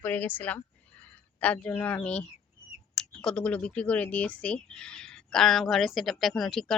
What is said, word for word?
পড়ে গেছিলাম, তার জন্য আমি কতগুলো বিক্রি করে দিয়েছি, কারণ ঘরের সেট আপটা এখনও ঠিক